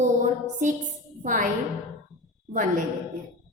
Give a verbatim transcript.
Four six five one ले लेते हैं।